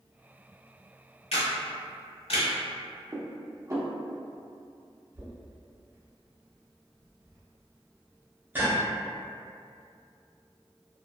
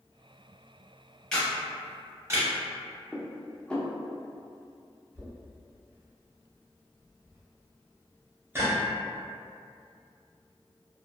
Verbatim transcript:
(no speech)